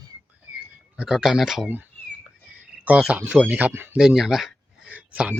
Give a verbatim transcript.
แล้วก็ก้านหน้าท้องก็สามส่วนนี้ครับเล่นอย่างละสาม